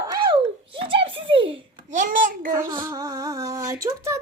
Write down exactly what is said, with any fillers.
Au, yiyeceğim sizi. Yeme kız. Aa, çok tatlı.